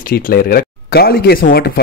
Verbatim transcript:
ஸ்ட்ரீட்ல இருக்கிற காளிகேசம் வாட்டர்